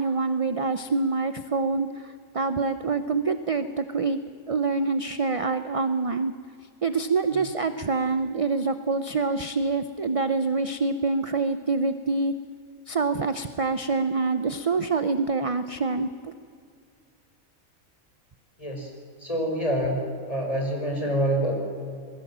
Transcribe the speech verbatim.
anyone with a smartphone, tablet, or computer to create, learn, and share art online. It is not just a trend, it is a cultural shift that is reshaping creativity, self expression, and social interaction. Yes. So yeah, uh, as you mentioned a while ago,